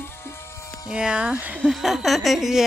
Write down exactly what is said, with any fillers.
Yeah. Yeah.